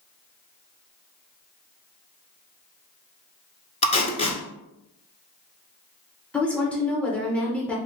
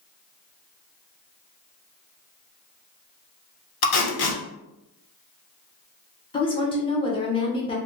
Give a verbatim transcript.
I always want to know whether a man be better.